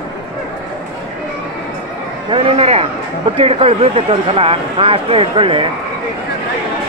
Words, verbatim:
ಏನೇನಾರ ಬುಟ್ಟಿ ಹಿಡ್ಕೊಳ್ಳಿ ಬೀಳ್ತೈತೆ ಒಂದ್ಸಲ ಹಾಂ ಅಷ್ಟೇ ಹಿಡ್ಕೊಳ್ಳಿ